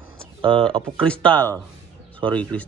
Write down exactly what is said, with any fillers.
uh, apa kristal sorry kristal